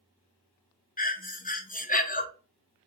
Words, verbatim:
(no speech)